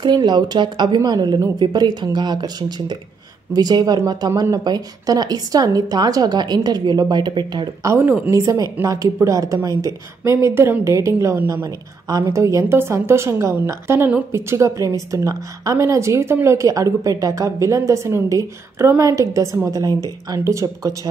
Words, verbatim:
Screen love track అభిమానులను విపరీతంగా ఆకర్షించింది. విజయ్ వర్మ తమన్నాపై తన ఇష్టాన్ని తాజాగా ఇంటర్వ్యూలో బయటపెట్టాడు. అవును నిజమే, నాకిప్పుడు అర్థమైంది. మేమిద్దరం డేటింగ్లో ఉన్నామని. ఆమెతో ఎంతో సంతోషంగా ఉన్నా. తనను పిచ్చిగా ప్రేమిస్తున్నా. ఆమె నా జీవితంలోకి అడుగు పెట్టాక విలన్ దశ నుండి రొమాంటిక్ దశ మొదలైంది అంటూ చెప్పుకొచ్చారు.